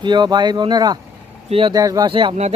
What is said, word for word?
প্রিয় ভাই বোনেরা, প্রিয় দেশবাসী, আপনাদের